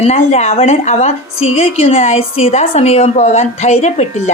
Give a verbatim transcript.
എന്നാൽ രാവണൻ അവ സ്വീകരിക്കുന്നതിനായി സീതാസമീപം പോകാൻ ധൈര്യപ്പെട്ടില്ല.